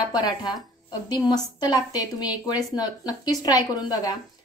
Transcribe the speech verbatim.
पराठा अगदी मस्त लागते। तुम्ही एक वेळेस नक्कीच ट्राय करून बघा।